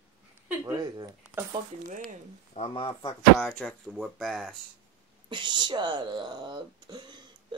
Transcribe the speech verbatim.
What is it? A fucking van. I'm on fucking fire truck to whip ass. Shut up.